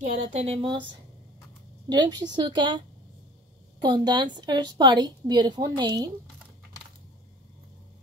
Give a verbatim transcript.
Y ahora tenemos Dream Shizuka con Dance Earth Party. Beautiful name.